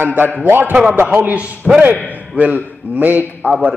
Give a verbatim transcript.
And that water of the Holy Spirit will make our